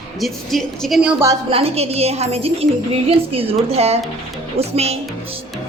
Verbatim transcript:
जिस चिकन मीओ बाल्स बनाने के लिए हमें जिन इंग्रेडिएंट्स की ज़रूरत है उसमें